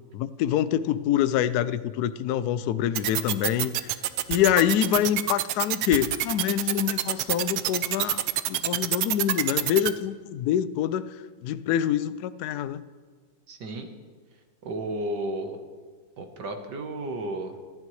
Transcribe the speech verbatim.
vão ter culturas aí da agricultura que não vão sobreviver também. E aí vai impactar no quê? Também na alimentação do povo na, ao redor do mundo, né? Veja que a cadeia toda de prejuízo para a terra, né? Sim. O, o próprio